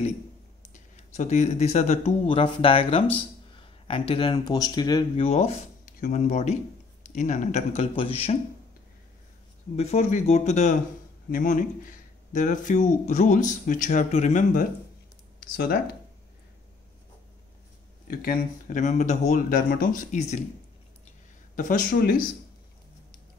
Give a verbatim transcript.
So the, these are the two rough diagrams, anterior and posterior view of human body in anatomical position. Before we go to the mnemonic, there are a few rules which you have to remember so that you can remember the whole dermatomes easily. The first rule is